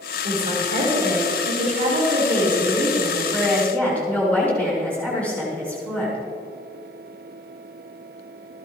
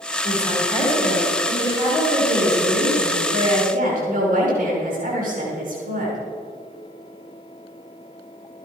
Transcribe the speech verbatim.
Inside Testament, he travels into Jerusalem, where as yet no white man has ever set his foot.